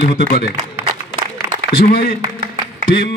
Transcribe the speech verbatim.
হতে পারে। সময় টিম